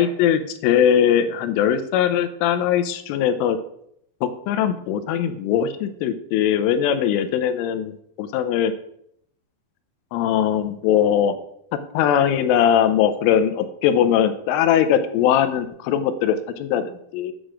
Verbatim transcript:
아이들 제 한 열 살 딸아이 수준에서 적절한 보상이 무엇이 있을지. 왜냐하면 예전에는 보상을 어 뭐 사탕이나 뭐 그런 어떻게 보면 딸아이가 좋아하는 그런 것들을 사 준다든지